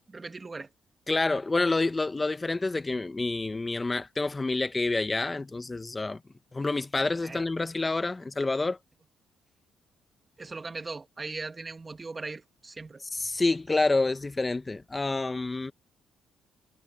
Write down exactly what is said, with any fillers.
repetir lugares. Claro, bueno, lo, lo, lo diferente es de que mi, mi hermana, tengo familia que vive allá, entonces, uh, por ejemplo, mis padres están en Eh, Brasil ahora, en Salvador. eso lo cambia todo. Ahí ya tiene un motivo para ir siempre. Sí, claro, es diferente.